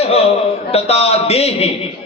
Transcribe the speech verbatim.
तथा देहि